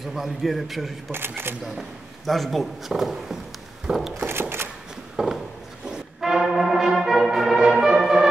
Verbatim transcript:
Zowali wiele przeżyć pod tym sztandarem. Nasz ból.